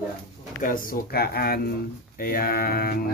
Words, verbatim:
kesukaan yang